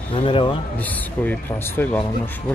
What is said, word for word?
Merhaba, biz koyu pastı bağlamış.